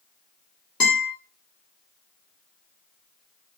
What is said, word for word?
(no speech)